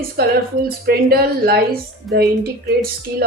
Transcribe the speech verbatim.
This colorful spindle lies the intricate skill